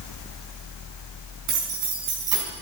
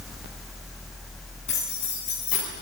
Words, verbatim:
(no speech)